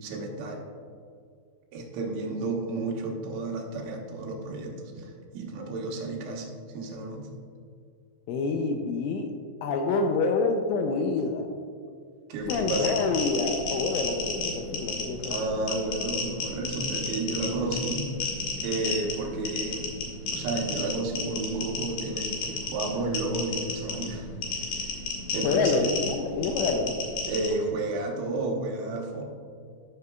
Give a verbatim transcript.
se me está extendiendo mucho todas las tareas, todos los proyectos, y no he podido salir casi, sinceramente. Y vi algo nuevo en tu vida. ¿Qué pasa? Ah, bueno, resulta que yo la conocí eh, porque, o sea, yo la conocí por un grupo en el que jugábamos LOL y esa vaina. Entonces, eh, juega todo, juega